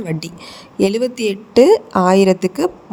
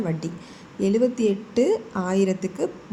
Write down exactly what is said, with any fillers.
வட்டி எழுபத்தி எட்டு ஆயிரத்துக்கு